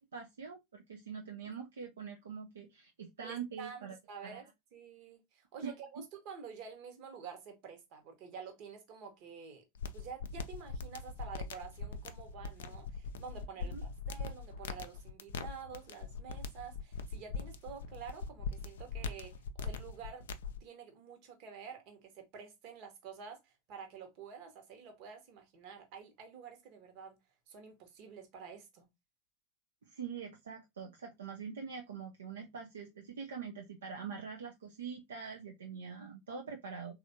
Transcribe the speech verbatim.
espacio, porque si no tendríamos que poner como que El estantes stand, para ¿sabes? separar. Sí. Oye, qué Ujú. gusto cuando ya el mismo lugar se presta, porque ya lo tienes como que, pues ya ya te imaginas hasta la decoración cómo va, ¿no? Dónde poner el Ujú. pastel, dónde poner a los invitados, las mesas. Si ya tienes todo claro, como que siento que, o sea, el lugar tiene mucho que ver en que se presten las cosas para que lo puedas hacer y lo puedas imaginar. Hay hay lugares que de verdad son imposibles para esto. Sí, exacto, exacto. Más bien tenía como que un espacio específicamente así para amarrar las cositas, ya tenía todo preparado.